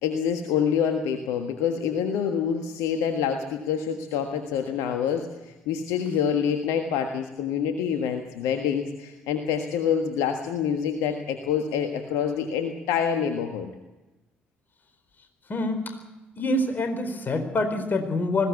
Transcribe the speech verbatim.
exist only on paper, because even though rules say that loudspeakers should stop at certain hours, we still hear late night parties, community events, weddings, and festivals blasting music that echoes a- across the entire neighborhood. Hmm. Yes, and the sad part is that no one